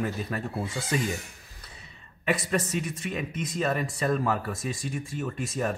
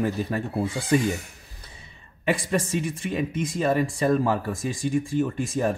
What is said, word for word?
हमें देखना है कि कौन सा सही है। Express C D three and T C R and cell markers, ये सी डी थ्री और टी सी आर